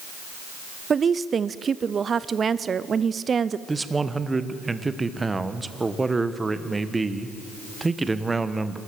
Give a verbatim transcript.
For these things Cupid will have to answer when he stands at this one hundred fifty pounds, or whatever it may be. Take it in round numbers.